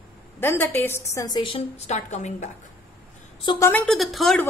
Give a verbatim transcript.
then the taste sensation start coming back. So coming to the third